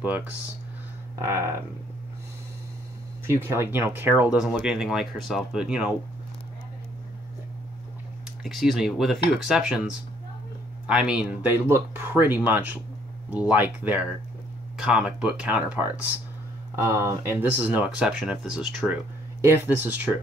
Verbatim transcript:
books. Um, few like you know, Carol doesn't look anything like herself, but you know, excuse me, with a few exceptions, I mean, they look pretty much like their comic book counterparts. Um, and this is no exception if this is true. If this is true.